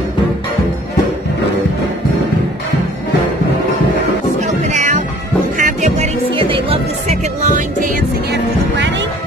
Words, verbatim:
Scope it out. We'll have their weddings here. They love the second line dancing after the wedding.